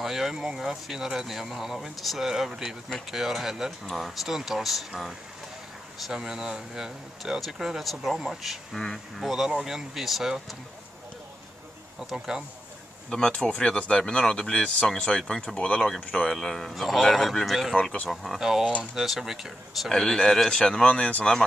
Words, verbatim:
Han gör ju många fina räddningar, men han har inte så överdrivet mycket att göra heller. Nej. Stundtals. Nej. Så jag menar, jag, jag tycker det är en rätt så bra match. Mm, mm. Båda lagen visar ju att de, att de kan. De här två fredagsderbyna då, det blir säsongens höjdpunkt för båda lagen förstår jag, eller ja, lär det väl bli mycket det, folk och så? Ja, det ska bli kul. Ska bli eller är det, känner man i en sån här match